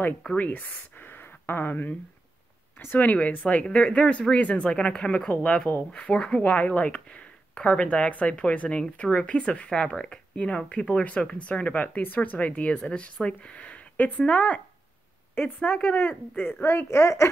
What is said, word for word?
like grease. Um, so anyways, like there, there's reasons like on a chemical level for why like carbon dioxide poisoning through a piece of fabric, you know, people are so concerned about these sorts of ideas. And it's just like, it's not, it's not gonna like, it,